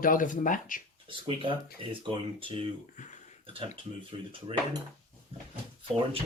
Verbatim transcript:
Dog of the match? Squeaker is going to attempt to move through the terrain. Four inches.